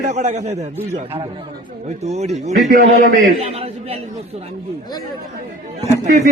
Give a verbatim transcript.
দ্বিতীয় ball miss.